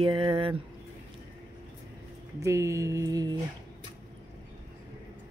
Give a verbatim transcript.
Uh, the